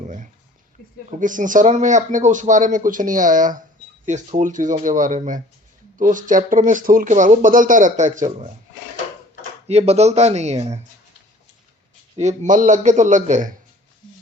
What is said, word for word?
में, क्योंकि संसरण में अपने को उस बारे में कुछ नहीं आया, ये स्थूल चीज़ों के बारे में। तो उस चैप्टर में स्थूल के बारे वो बदलता रहता है एक्चुअल में, ये बदलता नहीं है। ये मन लग गए तो लग गए।